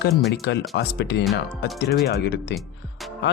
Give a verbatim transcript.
Medical ಹಾಸ್ಪಿಟಲಿನ ಹತ್ತಿರವೇ ಆಗಿರುತ್ತೆ.